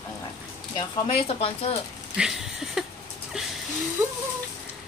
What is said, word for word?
เดี๋ยวเขาไม่ได้สปอนเซอร์